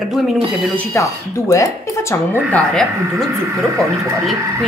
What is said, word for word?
due minuti a velocità due e facciamo montare appunto lo zucchero con i tuorli.